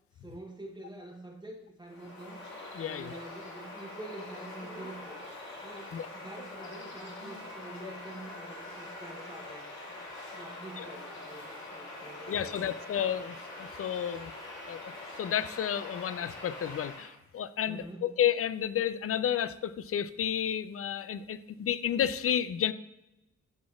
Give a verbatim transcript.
So road safety as a subject, side of them. Yeah. yeah. Equal is Yeah. So that's uh, so uh, so that's uh, one aspect as well. Uh, And Mm-hmm. okay, and there is another aspect to safety uh, in, in the industry. Gen-